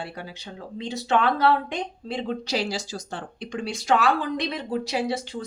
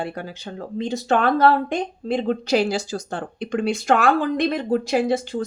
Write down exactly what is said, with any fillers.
కనెక్షన్లో మీరు స్ట్రాంగ్గా ఉంటే మీరు గుడ్ చేంజెస్ చూస్తారు. ఇప్పుడు మీరు స్ట్రాంగ్ ఉండి మీరు గుడ్ చేంజెస్ చూ